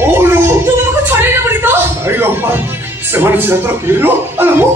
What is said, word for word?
Oh no! Huwag mo ko tsari na mo dito! Ay, lang pa! Sama na sila truck, you know? Alam mo?